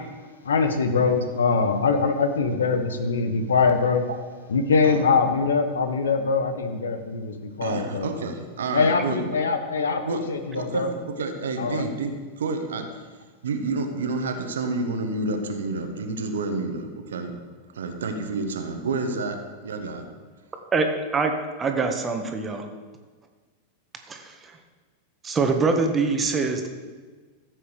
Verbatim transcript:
honestly, bro, uh, I, I, I think it's better just for me to be quiet, bro. You can, I'll mute up, I'll mute up, bro. I think it's better for me to just be quiet, bro. Okay. All right. Hey, I, cool. hey, I, hey, I appreciate you, okay, bro. Okay. Hey, D, right. D, go ahead. I, you, you don't, you don't have to tell me you're going to mute up to mute up. You can just go ahead and mute up. Okay. All right. Thank you for your time. Go ahead, Zach. Y'all got it. Hey, I, I got something for y'all. So the brother D says